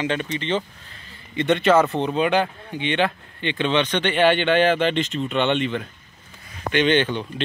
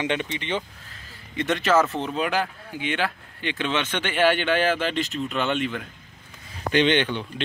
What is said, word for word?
And P T O इधर चार forward है गियर है एक रिवर्स तो यह जोड़ा है डिस्ट्रीब्यूटर वाला लीवर तो वेख लो।